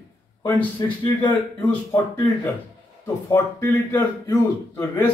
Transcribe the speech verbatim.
When sixty liters, use forty liters. So forty liters use, the rest